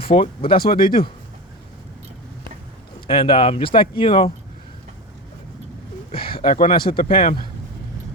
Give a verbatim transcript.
But that's what they do. And um, just like, you know, like when I said to Pam,